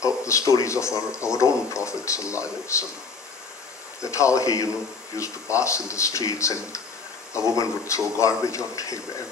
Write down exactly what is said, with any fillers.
of the stories of our, our own Prophet sallallahu alaihi wasallam, that how he, you know, used to pass in the streets and a woman would throw garbage on him